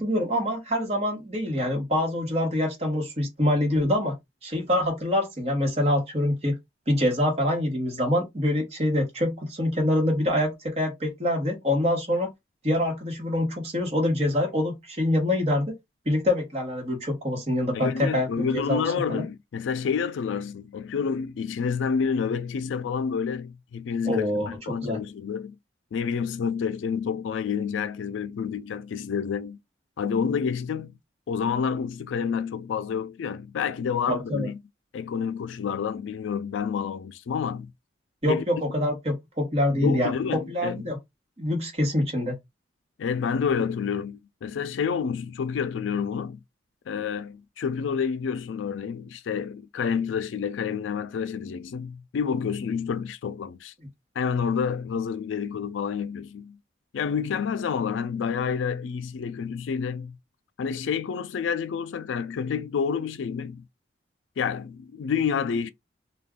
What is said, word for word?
katılıyorum ama her zaman değil yani. Bazı hocalar da gerçekten bunu suistimal ediyordu ama şeyi falan hatırlarsın ya, mesela atıyorum ki bir ceza falan yediğimiz zaman böyle şeyde çöp kutusunun kenarında biri ayak tek ayak beklerdi. Ondan sonra diğer arkadaşı böyle onu çok seviyorsa o da bir ceza yer, o da şeyin yanına giderdi. Birlikte beklerlerdi böyle çöp kovasının yanında falan Evet tek evet, ayak böyle ceza durumlar olsun vardı. falan. Mesela şeyi de hatırlarsın. Atıyorum içinizden biri nöbetçiyse falan böyle hepinizi Oo, kaçırmaya çok falan güzel. çalışırdı. Ne bileyim sınıf defterini toplamaya gelince herkes böyle pür dikkat kesilirdi. Hadi onu da geçtim. O zamanlar uçlu kalemler çok fazla yoktu ya. Belki de Tabii vardı tabii. hani ekonomik koşullardan bilmiyorum, ben mi alamamıştım ama Yok yok, hepimiz o kadar pe- popüler değildi yoktu değil yani. mi? Evet. Popülerdi de lüks kesim içinde. Evet ben de öyle hatırlıyorum. Mesela şey olmuştu, çok iyi hatırlıyorum onu. Ee, çöpün oraya gidiyorsun örneğin. İşte kalem tıraşıyla kalemini hemen tıraş edeceksin. Bir bakıyorsun üç dört kişi toplanmış. Hemen orada hazır bir dedikodu falan yapıyorsun. Ya mükemmel zamanlar. Hani dayağıyla, iyisiyle, kötüsüyle. Hani şey konusuna gelecek olursak da hani kötek doğru bir şey mi? Yani dünya değişiyor.